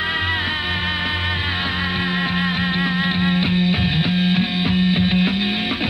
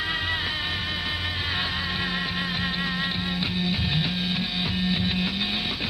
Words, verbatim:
(no speech)